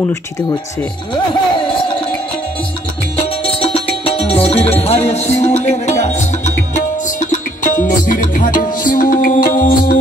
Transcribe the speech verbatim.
অনুষ্ঠিত হচ্ছে। নদীর ধারে শিমুলের গাছ, নদীর ধারে শিমুল।